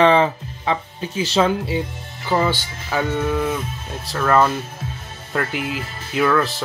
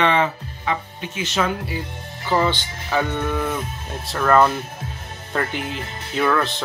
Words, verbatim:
uh, application. It cost uh, it's around thirty euros.